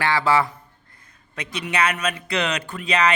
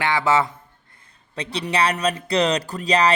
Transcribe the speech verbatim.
ตาบอไปกินงานวันเกิดคุณยาย